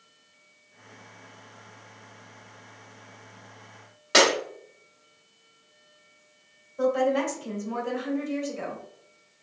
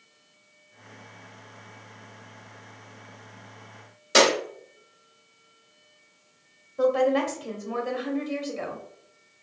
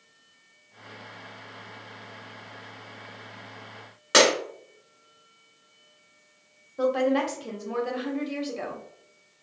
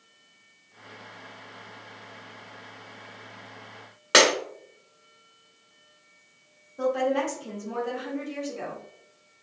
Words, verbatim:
built by the Mexicans more than a hundred years ago.